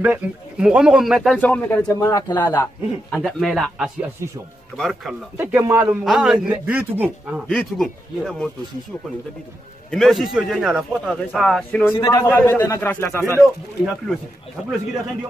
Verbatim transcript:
مغمغ مكان سوم مكان سمانا كلالا عند ميلا أشي أشيشوم تبارك الله أنت كمالهم آه بيتوغون بيتوغون يلا موتو سيسيو كون أنت بيتوغون إما سيسيو جيني على فوت آه شنو سيدا جالس أنا كراس لا ساسا يلا يلا كلوسي كلوسي كده خنديو